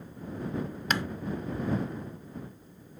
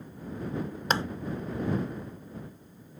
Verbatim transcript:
(no speech)